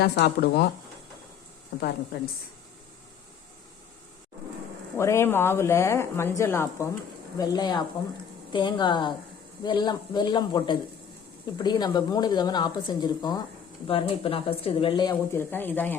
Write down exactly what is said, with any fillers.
தான் சாப்பிடுவோம். பாருங்கள் ஃப்ரெண்ட்ஸ், ஒரே மாவில் மஞ்சள் ஆப்பம், வெள்ளை ஆப்பம், தேங்காய் வெல்லம் வெல்லம் போட்டது, இப்படி நம்ம மூணு விதமான ஆப்பம் செஞ்சுருக்கோம் பாருங்கள். இப்போ நான் ஃபஸ்ட்டு இது வெள்ளையாக ஊற்றிருக்கேன். இதான்